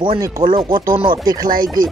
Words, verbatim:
Pone colocó tono tichlai